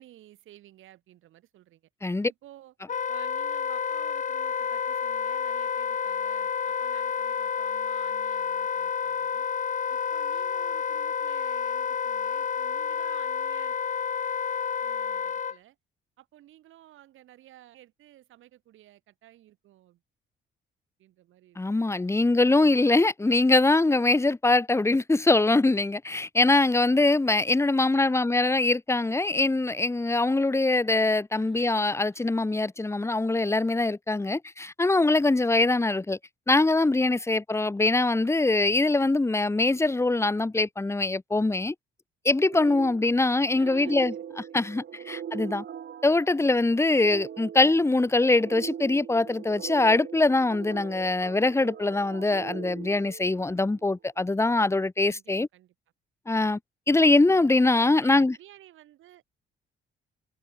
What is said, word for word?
நீ செய்வீங்க அப்டின்ற மாரி சொல்றீங்க. கண்டிப் இப்போ அ. அ நீங்க உங்க அப்பாவோட குடும்பத்த பத்தி சொன்னீங்க. நெறைய பேர் இருக்காங்க. அப்பா நாங்க சமைக்க மாட்டோம். அம்மா, அண்ணி அவங்க தான் சமைப்பாங்கன்னு. இப்போ நீங்க ஒரு குடும்பத்துல இணஞ்சுட்டீங்க. இப்போ நீங்க தான் அண்ணியா இருக்கீங்க அந்த இடத்துல. அப்போ நீங்களும் அங்க நெறைய எடுத்து சமைக்கக்கூடிய கட்டாயம் இருக்கும். அப்டின்ற மாரி ஆமா. இருக்குங்களா? நீங்களும் இல்ல. நீங்க தான் அங்க மேஜர் பார்ட் அப்டின்னு சொல்லணும் நீங்க. ஏன்னா அங்க வந்து ம என்னோட மாமனார், மாமியார்லாம் இருக்காங்க. என் எங்க அவங்களுடைய த தம்பி அ அது சின்ன மாமியார், சின்ன மாமனார் அவங்களும் எல்லாருமே தான் இருக்காங்க. ஆனா அவங்களே கொஞ்சம் வயதானவர்கள். நாங்க தான் பிரியாணி செய்ய போறோம் அப்டின்னா வந்து, இதில வந்து மே மேஜர் ரோல் நான் தான் ப்ளே பண்ணுவேன் எப்பவுமே. எப்டி பண்ணுவோம் அப்டின்னா, எங்க வீட்ல சரி, சரி. அதுதான். தோட்டத்தில வந்து ம் கல்லு மூணு கல்ல எடுத்து வச்சு, பெரிய பாத்திரத்த வச்சு, அடுப்புல தான் வந்து நாங்க விறகு அடுப்புல தான் வந்து அந்த பிரியாணி செய்வோம். தம் போட்டு. அதுதான் அதோட டேஸ்ட்டே. கண்டிப்பா, கண்டிப்பா. ஆ இதில என்ன அப்டின்னா, இப்போ இந்த நாங்க பிரியாணி வந்து